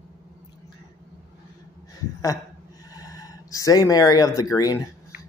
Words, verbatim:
Same area of the green.